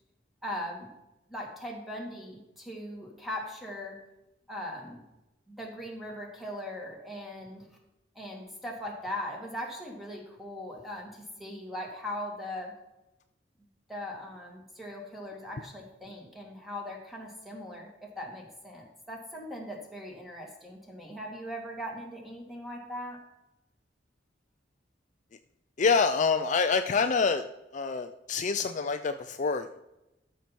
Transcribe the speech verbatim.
um, like Ted Bundy to capture um, the Green River Killer and and stuff like that. It was actually really cool um, to see like how the the um, serial killers actually think and how they're kind of similar, if that makes sense. That's something that's very interesting to me. Have you ever gotten into anything like that? Yeah, um, I, I kind of uh, seen something like that before.